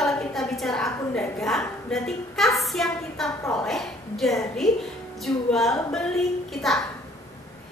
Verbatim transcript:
Kalau kita bicara akun dagang, berarti kas yang kita peroleh dari jual beli kita.